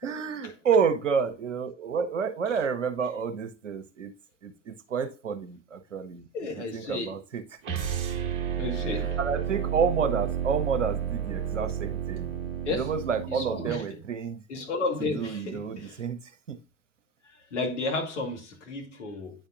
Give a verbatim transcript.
Oh God, you know, when, when when I remember all these things, it's it's it's quite funny actually if you I think see. about it. I see. And I think all mothers, all mothers did the exact same thing. It's Yes, almost like it's all of them were trained it's all of to them. do, you know, the same thing. Like they have some script for